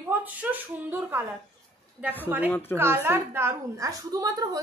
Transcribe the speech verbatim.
বিভৎস সুন্দর কালার, দেখো মানে কালার দারুন। আর শুধুমাত্র